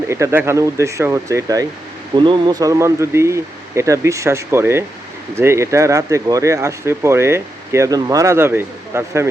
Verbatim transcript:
এটা দেখানোর উদ্দেশ্য হচ্ছে এটাই, কোনো মুসলমান যদি এটা বিশ্বাস করে যে এটা রাতে ঘরে আসলে পরে কেউ একজন মারা যাবে, তার ফ্যামিলি